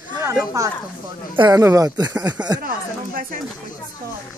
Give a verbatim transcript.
Noi hanno fatto un po' di... Eh, hanno fatto. Però se non vai sempre poi ti scordi.